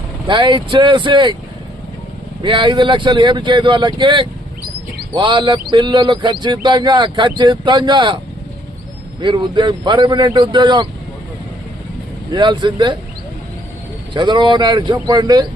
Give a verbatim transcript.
దయచేసి మీ ఐదు లక్షలు ఏమి చేయదు వాళ్ళకి, వాళ్ళ పిల్లలు ఖచ్చితంగా ఖచ్చితంగా మీరు ఉద్యోగం పర్మనెంట్ ఉద్యోగం ఇవ్వాల్సిందే. చంద్రబాబు నాయుడు చెప్పండి.